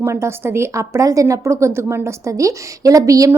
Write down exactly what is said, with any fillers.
మంట వస్తుంది, అప్పడాలు తిన్నప్పుడు గొంతుకు మంట వస్తుంది. ఇలా బియ్యం